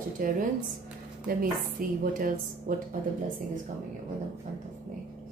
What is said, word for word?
vegetarians. Let me see what else, what other blessing is coming in for the month of May.